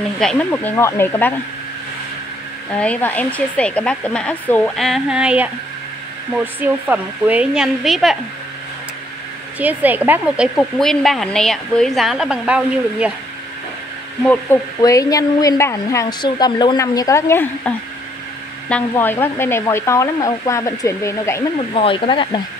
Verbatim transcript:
Mình gãy mất một cái ngọn này các bác ạ. Đấy, và em chia sẻ các bác cái mã số A hai ạ. Một siêu phẩm quế nhăn vê i pê ạ. Chia sẻ các bác một cái cục nguyên bản này ạ. Với giá là bằng bao nhiêu được nhỉ? Một cục quế nhăn nguyên bản, hàng sưu tầm lâu năm nha các bác nhá. à, Đang vòi các bác, bên này vòi to lắm mà hôm qua vận chuyển về nó gãy mất một vòi các bác ạ. Đây